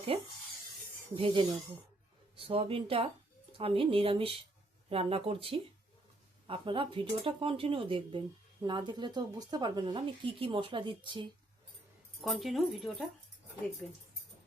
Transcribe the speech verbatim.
ভেজে নেব। সয়াবিনটা আমি নিরামিষ রান্না করছি, আপনারা ভিডিওটা কন্টিনিউ দেখবেন, না দেখলে তো বুঝতে পারবেন না আমি কি কি মশলা দিচ্ছি। কন্টিনিউ ভিডিওটা দেখবেন।